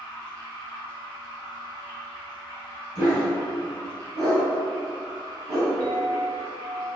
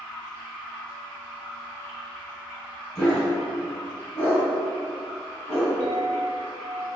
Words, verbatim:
(no speech)